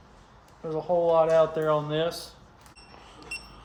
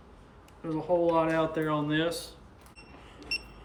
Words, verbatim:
There's a whole lot out there on this.